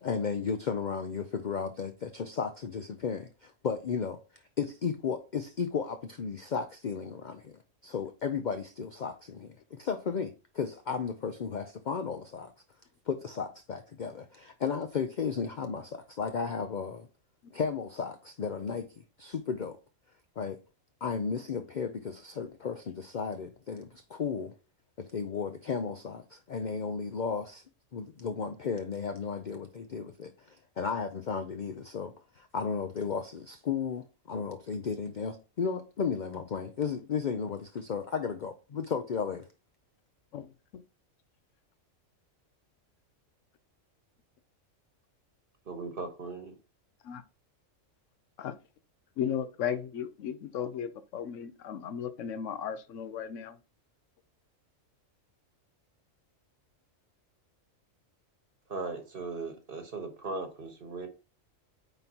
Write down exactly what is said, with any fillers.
and then you'll turn around and you'll figure out that, that your socks are disappearing. But, you know, it's equal it's equal opportunity sock stealing around here. So everybody steals socks in here, except for me, because I'm the person who has to find all the socks, put the socks back together. And I have to occasionally hide my socks. Like I have uh, camo socks that are Nike, super dope, right? I'm missing a pair because a certain person decided that it was cool if they wore the camo socks, and they only lost the one pair, and they have no idea what they did with it. And I haven't found it either. So I don't know if they lost it at school. I don't know if they did anything else. You know what? Let me land my plane. This, is, this ain't nobody's concern. I got to go. We'll talk to y'all later. Open popcorn. Uh, uh, you know what, Greg? You, you can go here before me. I'm, I'm looking at my arsenal right now. All right, so the uh, so the prompt was read